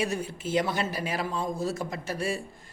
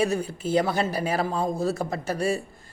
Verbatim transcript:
கேதுவிற்கு யமகண்ட நேரமாக ஒதுக்கப்பட்டது.